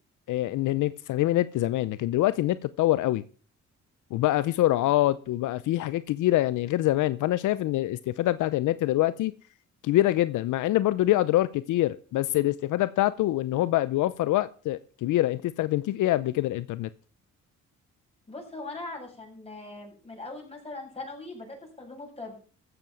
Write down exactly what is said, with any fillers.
آه، ان انك تستخدمي نت زمان، لكن دلوقتي النت اتطور قوي وبقى فيه سرعات وبقى فيه حاجات كتيره يعني غير زمان. فانا شايف ان الاستفاده بتاعت النت دلوقتي كبيره جدا، مع ان برضو ليه اضرار كتير، بس الاستفاده بتاعته وان هو بقى بيوفر وقت كبيره. انت استخدمتيه في ايه قبل كده الانترنت؟ بص، هو انا علشان آه، من اول مثلا ثانوي بدات استخدمه بتاب.